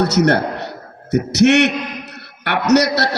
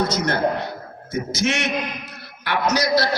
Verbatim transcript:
বলছি না ঠিক আপনি একটা